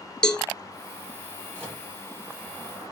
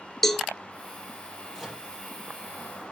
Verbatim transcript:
(no speech)